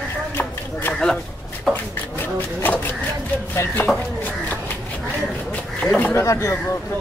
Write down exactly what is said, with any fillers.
चला सेल्फी